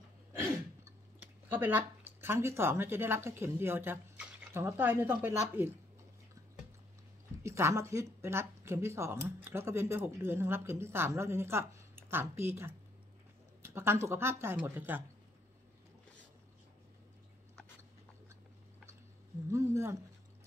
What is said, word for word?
ก็ไปรับครั้งที่สองนะจะได้รับแค่เข็มเดียวจ้ะของอาต้อยเนี่ยต้องไปรับอีกอีกสามอาทิตย์ไปรับเข็มที่สองแล้วก็เว้นไปหกเดือนถึงรับเข็มที่สามแล้วทีนี้ก็สามปีจ้ะประกันสุขภาพจ่ายหมดจ้ะอืมเนื้อ